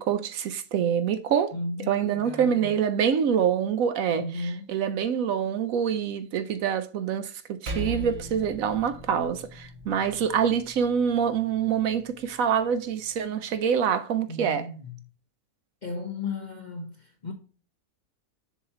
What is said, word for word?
Coach sistêmico, eu ainda Hum, não terminei, ele legal. é bem longo é, Uhum. ele é bem longo e devido às mudanças que eu tive, eu precisei dar uma pausa. Mas ali tinha um mo um momento que falava disso, eu não cheguei lá, como que é? Hum. É uma uma